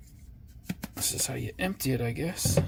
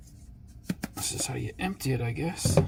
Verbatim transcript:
This is how you empty it, I guess.